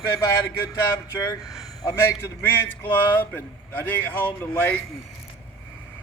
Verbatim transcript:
Everybody had a good time at church. I made it to the men's club, and I didn't get home till late. And